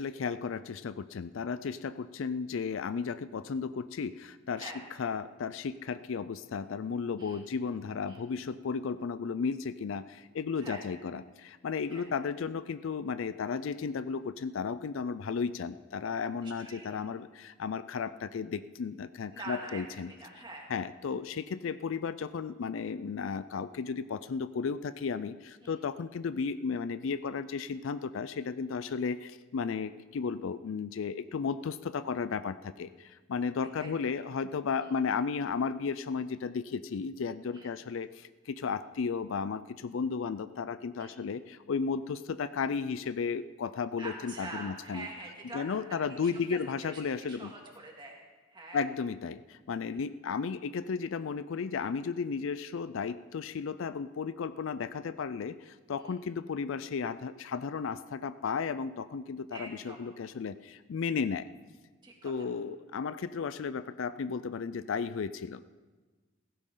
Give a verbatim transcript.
আসলে খেয়াল করার চেষ্টা করছেন। তারা চেষ্টা করছেন যে আমি যাকে পছন্দ করছি তার শিক্ষা, তার শিক্ষার কি অবস্থা, তার মূল্যবোধ, জীবনধারা, ভবিষ্যৎ পরিকল্পনাগুলো মিলছে কিনা এগুলো হ্যাঁ, যাচাই করা। মানে এগুলো তাদের জন্য কিন্তু মানে তারা যে চিন্তাগুলো করছেন তারাও কিন্তু আমার ভালোই চান। তারা এমন না যে নিশ্চয়ই। তারা আমার আমার খারাপটাকে দেখছেন খা না, খারাপ না, চাইছেন। একদমই না। হ্যাঁ, হ্যাঁ, তো সেক্ষেত্রে পরিবার যখন মানে না কাউকে যদি পছন্দ করেও থাকি আমি, তো হুম, তখন কিন্তু বিয়ে মানে বিয়ে করার যে সিদ্ধান্তটা সেটা কিন্তু আসলে মানে কি বলবো? উম যে একটু মধ্যস্থতা করার ব্যাপার থাকে। মানে দরকার বুঝতে হলে পেরেছি। হয়তোবা হুম, মানে আমি আমার বিয়ের সময় যেটা দেখেছি যে একজনকে হুম, আসলে কিছু আত্মীয় বা আমার কিছু বন্ধু-বান্ধব তারা কিন্তু হুম। আসলে ওই মধ্যস্থতাকারী হিসেবে কথা বলেছেন আচ্ছা। তাদের মাঝখানে। হ্যাঁ, হ্যাঁ, যেটা যেন তারা মানে দুই দিকের সিদ্ধান্তটা ভাষাগুলো বেশি আসলে সহজ করে দেয়। হ্যাঁ, একদমই তাই। মানে নি আমি এক্ষেত্রে যেটা মনে করি যে আমি যদি নিজস্ব দায়িত্বশীলতা এবং পরিকল্পনা দেখাতে পারলে তখন হুম, কিন্তু পরিবার সেই আধা সাধারণ আস্থাটা পায় এবং তখন কিন্তু তারা একদম। বিষয়গুলোকে আসলে মেনে নেয়। ঠিক তো কথা। আমার ক্ষেত্রেও আসলে ব্যাপারটা আপনি বলতে পারেন যে তাই হয়েছিল।